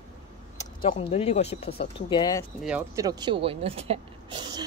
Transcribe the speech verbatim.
조금 늘리고 싶어서 두 개 이제 억지로 키우고 있는데